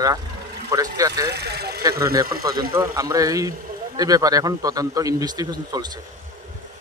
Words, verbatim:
পরিস্থিতি আছে সে কারণে এখন পর্যন্ত আমরা এই এই ব্যাপারে এখন তদন্ত ইনভেস্টিগেশন চলছে।